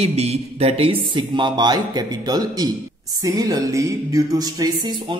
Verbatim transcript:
B, that is sigma by capital E. Similarly, due to stresses on